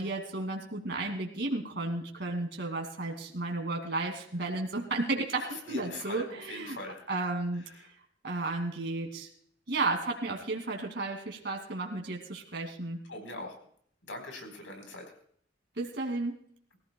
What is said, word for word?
dir jetzt so 'n ganz guten Einblick geben konnt könnte, was halt meine Work-Life-Balance und meine Gedanken Auf jeden dazu, Fall, auf jeden Fall. ähm, äh, angeht. Ja, es hat mir auf jeden Fall total viel Spaß gemacht, mit dir zu sprechen. Oh, mir auch. Dankeschön für deine Zeit. Bis dahin.